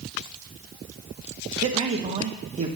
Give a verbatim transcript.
Get ready, boy. You